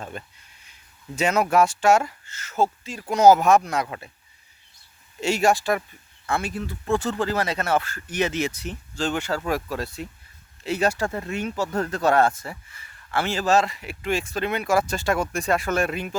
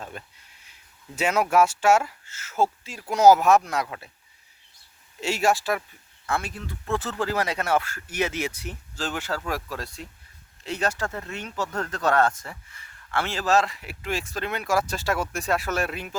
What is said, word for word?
হবে, যেন গাছটার শক্তির কোনো অভাব না ঘটে। এই গাছটার আমি কিন্তু প্রচুর পরিমাণ এখানে ইয়ে দিয়েছি, জৈব সার প্রয়োগ করেছি। এই গাছটাতে রিং পদ্ধতিতে করা আছে। আমি এবার একটু এক্সপেরিমেন্ট করার চেষ্টা করতেছি আসলে রিং